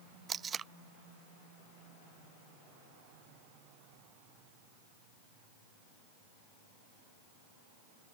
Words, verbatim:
(no speech)